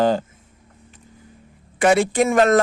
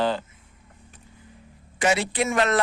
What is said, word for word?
കരിക്കിൻ വെള്ളം